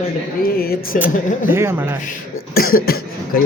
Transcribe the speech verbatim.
Hey,